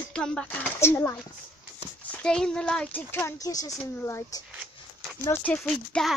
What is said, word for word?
Come back out in the light. Stay in the light. They can't get us in the light. Not if we die.